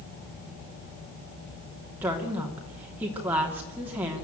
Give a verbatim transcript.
Starting up, he clasped his hands